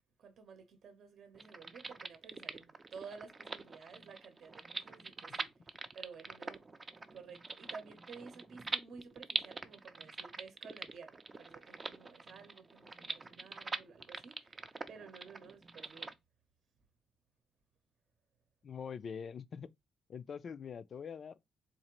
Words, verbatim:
Cuanto más le quitas, más grande se vuelve. Te pone a pensar en todas las posibilidades, la cantidad de cosas es imposible. Pero bueno, no, correcto. Y también te di esa pista muy superficial, como por no decir es con la tierra. Por eso te digo, no es algo, como si fuera un árbol o algo así. Pero no, no, no, súper bien. Muy bien. Entonces, mira, te voy a dar